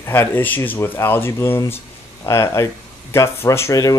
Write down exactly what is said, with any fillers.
had issues with algae blooms. I, I got frustrated with